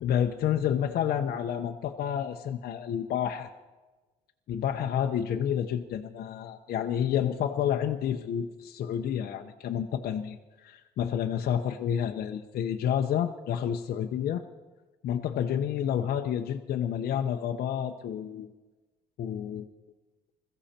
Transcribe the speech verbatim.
بتنزل مثلا على منطقة اسمها الباحة. الباحة هذه جميلة جدا. أنا يعني هي مفضلة عندي في في السعودية، يعني كمنطقة إني مثلا أسافر فيها ل- في إجازة داخل السعودية. منطقة جميلة وهادية جدا ومليانة غابات و... و...